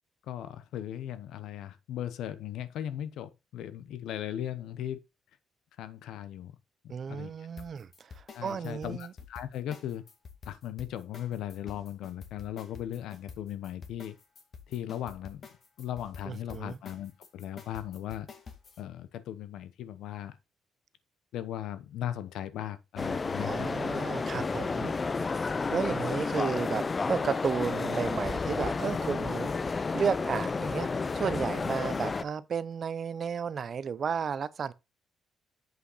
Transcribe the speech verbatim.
ก็หรืออย่างอะไรอะ Berserk อย่างเงี้ย ก็ยังไม่จบ หรืออีกหลาย ๆ เรื่องที่ค้างคาอยู่ อือะไรอย่างเงี้ย ม ก็อัในช่ ๆ นี้ แต่ว่าสุดท้ายเลยก็คือ อะ มันไม่จบก็ไม่เป็นไร เดี๋ยวรอมันก่อนแล้วกัน แล้วเราก็ไปเลือกอ่านการ์ตูนใหม่ ๆ ที่ ที่ระหว่างนั้น ระหว่างทาองือฮที่เราผ่านึ มามันจบไปแล้วบ้าง หรือว่า เอ่อ การ์ตูนใหม่ ๆ ที่แบบว่า เรียกว่าน่าสนใจบ้าง อะไรแบบนี้ อ๋อ ครับผม แล้วอย่างงี้คือแบบพวกการ์ตูนใหม่ ๆ ที่แบบ เออ คุณเลือกอ่าน อย่างเงี้ย ส่วนใหญ่มาแบบ อ่า เป็นในแนวไหน หรือว่าลักษณะ